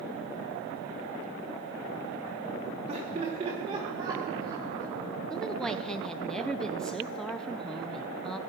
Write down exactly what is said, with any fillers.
Little White Hen had never been so far from home in all